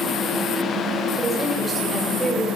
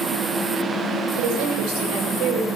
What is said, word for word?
It's interesting. I think